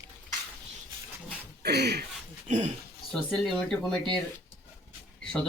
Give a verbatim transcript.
social unity কমিটির সদস্য